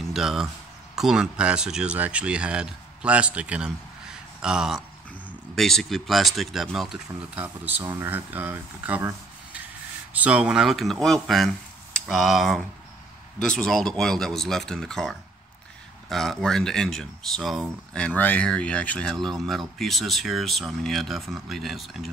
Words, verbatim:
And uh, coolant passages actually had plastic in them. Uh, basically plastic that melted from the top of the cylinder head, uh, cover. So when I look in the oil pan, uh, this was all the oil that was left in the car, uh, or in the engine. So, and right here you actually have little metal pieces here, so I mean, yeah, definitely this engine